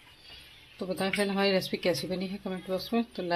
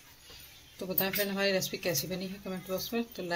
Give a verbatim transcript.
तो बताएं फ्रेंड हमारी रेसिपी कैसी बनी है कमेंट बॉक्स में। तो